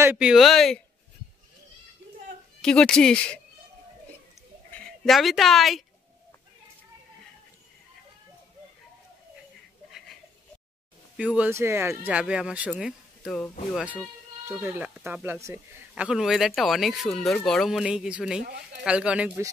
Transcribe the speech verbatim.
পিউ ওই কি করছিস? যাবি তাই? পিউ বলছে যাবে আমার সঙ্গে, তো পিউ আসুক, চোখে তাপ লাগছে। এখন ওয়েদারটা অনেক সুন্দর, গরমও নেই, কিছু নেই। কালকে অনেক বৃষ্টি